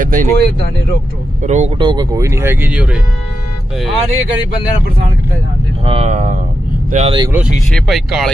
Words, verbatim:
ਇਦਾਂ ਹੀ ਕੋਈ ਇਦਾਂ ਨਹੀਂ ਰੋਕ ਟੋਕ ਰੋਕ ਟੋਕ ਕੋਈ ਨਹੀਂ ਹੈਗੀ ਜੀ ਉਰੇ ਤੇ ਆ ਨਹੀਂ ਗਰੀਬ ਬੰਦਿਆਂ ਨੂੰ ਪਰੇਸ਼ਾਨ ਕੀਤਾ ਜਾਂਦੇ ਹਾਂ ਤੇ ਆ ਦੇਖ ਲਓ ਸ਼ੀਸ਼ੇ ਭਾਈ ਕਾਲੇ